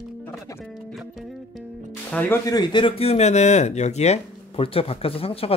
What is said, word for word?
자, 이거 뒤로 이대로 끼우면은 여기에 볼트 박혀서 상처가